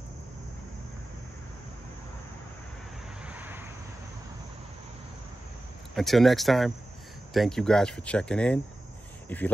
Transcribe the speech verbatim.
Until next time, thank you guys for checking in. If you